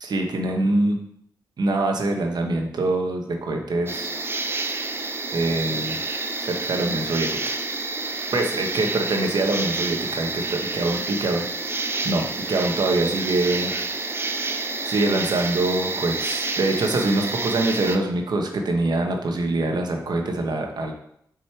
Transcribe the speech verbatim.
Sí, tienen una base de lanzamientos de cohetes eh, cerca de la Unión Soviética. Pues el que pertenecía a la Unión Soviética y que, to- y que aún, y que aún- no, y que aún todavía sigue, sigue lanzando cohetes. De hecho, hasta hace unos pocos años eran los únicos que tenían la posibilidad de lanzar cohetes a la- al,